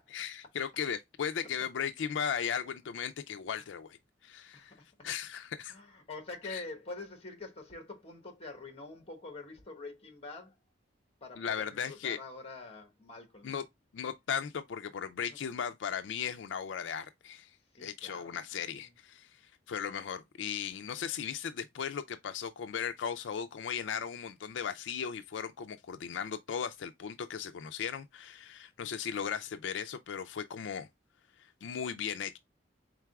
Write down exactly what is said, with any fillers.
Creo que después de que ves Breaking Bad hay algo en tu mente que Walter White. O sea que puedes decir que hasta cierto punto te arruinó un poco haber visto Breaking Bad para La poder verdad es disfrutar que ahora Malcolm. no, no tanto porque por Breaking Bad para mí es una obra de arte, Sí, hecho claro. una serie. Fue lo mejor. Y no sé si viste después lo que pasó con Better Call Saul, cómo llenaron un montón de vacíos y fueron como coordinando todo hasta el punto que se conocieron. No sé si lograste ver eso, pero fue como muy bien hecho.